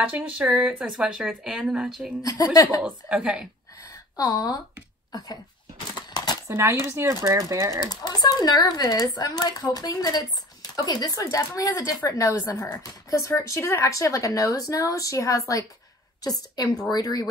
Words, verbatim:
Matching shirts or sweatshirts and the matching wish bowls. Okay. Aw. Okay. So now you just need a Brer Bear. I'm so nervous. I'm like hoping that it's... Okay, this one definitely has a different nose than her. Because her she doesn't actually have like a nose nose. She has like just embroidery